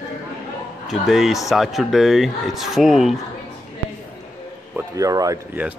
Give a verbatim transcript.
Today is Saturday, it's full, but we are right, yes.